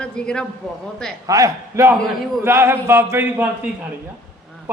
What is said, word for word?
ਜਿਗਰਾ ਬਹੁਤ ਹੈ। ਹਾਏ ਲੈ ਲੈ ਬਾਬੇ ਦੀ ਵਰਤੀ ਖਾਣੀ ਆ।